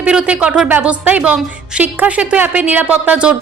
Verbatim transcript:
বিরুদ্ধে কঠোর ব্যবস্থা এবং শিক্ষা সেতু অ্যাপের নিরাপত্তা জোরদার